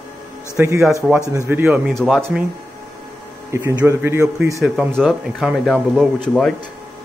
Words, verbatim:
So thank you guys for watching this video. It means a lot to me. If you enjoyed the video, please hit thumbs up and comment down below what you liked.